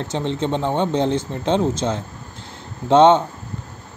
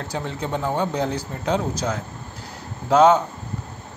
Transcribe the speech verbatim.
कच्चा मिलकर बना हुआ है, बयालीस मीटर ऊंचा है। द